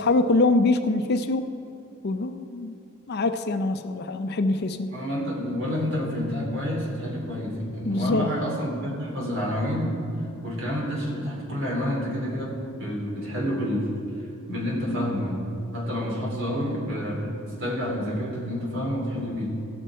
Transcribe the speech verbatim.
اصحابي كلهم بيشكوا من الفيسيو، عكسي انا مثلا بح- بحب الفيسيو. ما انت بقول لك، انت لو فهمتها كويس هتحل كويس يعني. واهم بالظبط. حاجه اصلا انك تحفظ العناوين والكلام الدش اللي تحت كل عنوان. انت كده كده ب- بتحله بال... باللي انت فاهمه يعني. حتى لو مش حافظه قوي بتسترجع من ذاكرتك اللي انت فاهمه وتحل بيه.